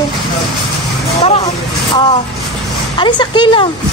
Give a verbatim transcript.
Tara. Ah. Alis sa kila.